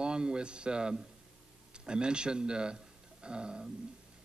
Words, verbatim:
along with, uh, I mentioned uh, um,